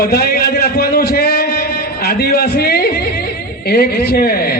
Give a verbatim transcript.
બધાએ યાદ રાખવાનું છે, આદિવાસી એક છે।